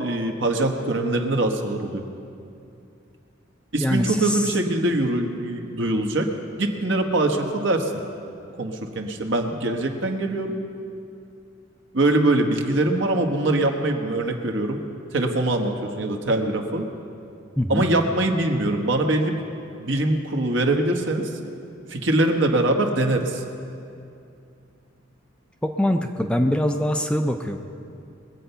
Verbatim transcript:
e, padişahlık dönemlerinde de hastalar oluyor. İsmin yani çok siz... hızlı bir şekilde yürü, duyulacak. Git Minera Padişahı dersin konuşurken, işte ben gelecekten geliyorum. Böyle böyle bilgilerim var ama bunları yapmayı bilmiyorum. Örnek veriyorum. Telefonu anlatıyorsun ya da telgrafı. Ama yapmayı bilmiyorum. Bana belli bir bilim kurulu verebilirseniz fikirlerimle beraber deneriz. Çok mantıklı. Ben biraz daha sığ bakıyorum.